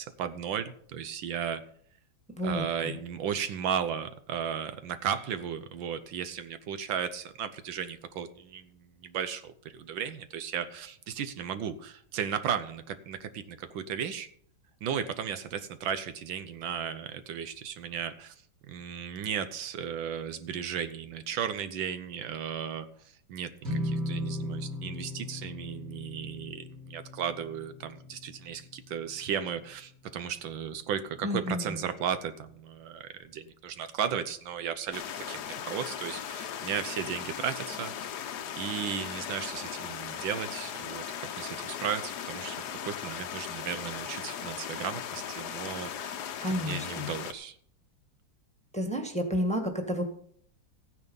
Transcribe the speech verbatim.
под ноль, то есть я вот. э, очень мало э, накапливаю, вот, если у меня получается на протяжении какого-то небольшого периода времени, то есть я действительно могу целенаправленно накопить на какую-то вещь, ну и потом я, соответственно, трачу эти деньги на эту вещь, то есть у меня нет э, сбережений на черный день, э, нет никаких, то я не занимаюсь ни инвестициями, ни не откладываю, там действительно есть какие-то схемы, потому что сколько, какой mm-hmm. процент зарплаты там денег нужно откладывать, но я абсолютно таким не руководствуюсь, у меня все деньги тратятся, и не знаю, что с этим делать, вот, как мне с этим справиться, потому что в какой-то момент нужно, наверное, научиться финансовой грамотности, но Конечно. Мне не удалось. Ты знаешь, я понимаю, как это